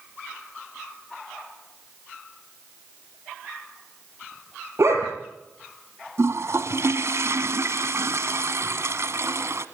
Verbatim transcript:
(no speech)